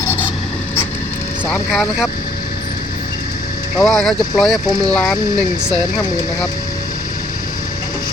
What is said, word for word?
สามคันนะครับเพราะว่าเขาจะปล่อยให้ผมล้านหนึ่งแสนห้าหมื่นนะครับ